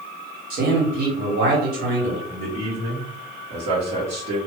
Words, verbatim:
Sam and Pete were wildly triangulating. In the evening, as I sat still